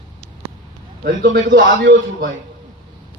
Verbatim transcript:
હજી તો મેં કીધું આવ્યો છું ભાઈ,